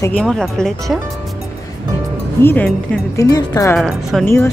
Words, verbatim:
Seguimos la flecha. Miren, tiene hasta sonido